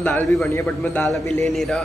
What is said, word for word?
दाल भी बनी है बट मैं दाल अभी ले नहीं रहा।